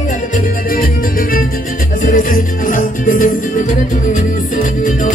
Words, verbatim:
(no speech)